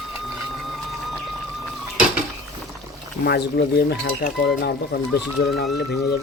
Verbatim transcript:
মাছগুলো দিয়ে আমি হালকা করে নাড়বো, কারণ বেশি জোরে নাড়লে ভেঙে যাবে।